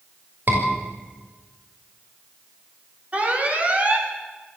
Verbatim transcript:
(no speech)